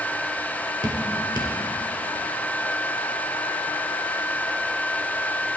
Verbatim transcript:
(no speech)